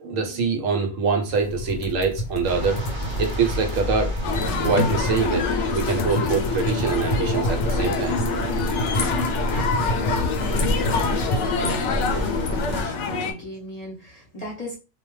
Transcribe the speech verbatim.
The sea on one side, the city lights on the other. It feels like Qatar quietly saying that we can hold both tradition and ambitions at the same time. Gamey, and that is